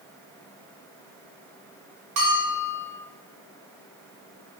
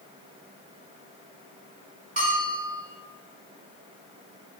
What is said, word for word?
(no speech)